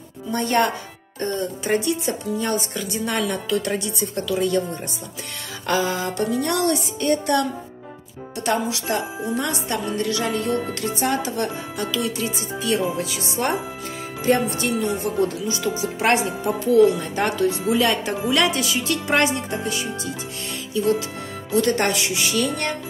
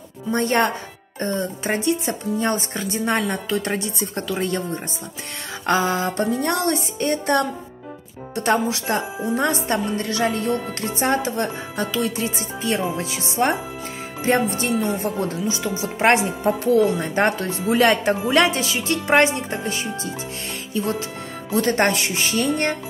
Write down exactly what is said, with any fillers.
моя э, традиция поменялась кардинально от той традиции, в которой я выросла. А поменялось это потому, что у нас там мы наряжали елку тридцатого, а то и тридцать первого числа, прямо в день Нового года, ну, чтобы вот праздник по полной, да, то есть гулять так гулять, ощутить праздник так ощутить. И вот, вот это ощущение